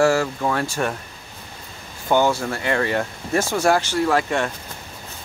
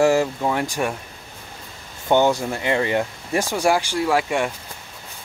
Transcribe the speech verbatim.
of going to falls in the area. This was actually like a